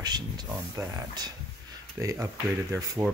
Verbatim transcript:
Questions on that. They upgraded their floor